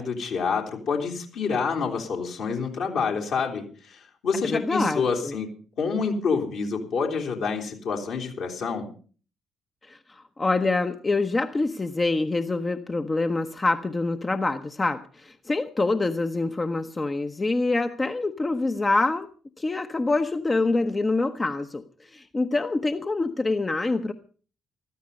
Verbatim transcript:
do teatro pode inspirar novas soluções no trabalho, sabe? É Você já pensou verdade. assim, como o improviso pode ajudar em situações de pressão? Olha, eu já precisei resolver problemas rápido no trabalho, sabe? Sem todas as informações e até improvisar, que acabou ajudando ali no meu caso. Então, tem como treinar improvisação